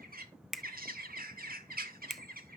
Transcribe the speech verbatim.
(no speech)